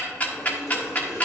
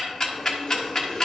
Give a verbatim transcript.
(no speech)